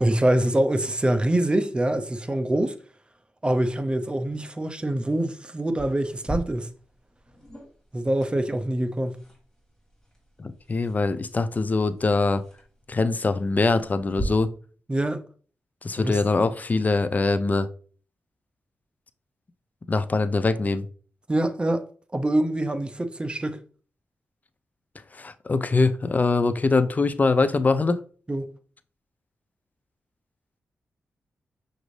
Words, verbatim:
Ich weiß es auch, es ist ja riesig, ja, es ist schon groß, aber ich kann mir jetzt auch nicht vorstellen, wo, wo da welches Land ist. Also darauf wäre ich auch nie gekommen. Okay, weil ich dachte so, da grenzt auch ein Meer dran oder so. Ja, Das würde ja das, dann auch viele ähm, Nachbarländer wegnehmen. ja, ja, aber irgendwie haben die vierzehn Stück. Okay, ähm, okay, dann tue ich mal weitermachen. Jo.